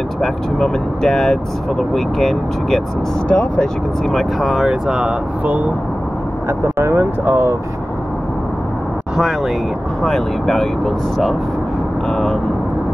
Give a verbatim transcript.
Back to Mum and Dad's for the weekend to get some stuff. As you can see, my car is uh, full at the moment of highly, highly valuable stuff. Um,